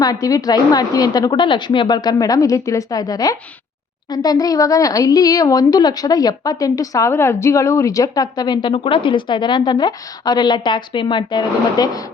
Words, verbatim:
ಮಾಡ್ತೀವಿ, ಟ್ರೈ ಮಾಡ್ತೀವಿ ಅಂತಲೂ ಕೂಡ ಲಕ್ಷ್ಮೀ ಹೆಬ್ಬಾಳ್ಕರ್ ಮೇಡಮ್ ಇಲ್ಲಿ ತಿಳಿಸ್ತಾ ಇದ್ದಾರೆ. ಅಂತಂದರೆ ಇವಾಗ ಇಲ್ಲಿ ಒಂದು ಲಕ್ಷದ ಎಪ್ಪತ್ತೆಂಟು ಸಾವಿರ ಅರ್ಜಿಗಳು ರಿಜೆಕ್ಟ್ ಆಗ್ತವೆ ಅಂತಲೂ ಕೂಡ ತಿಳಿಸ್ತಾ ಇದ್ದಾರೆ. ಅಂತಂದರೆ ಅವರೆಲ್ಲ ಟ್ಯಾಕ್ಸ್ ಪೇ ಮಾಡ್ತಾ ಇರೋದು ಮತ್ತು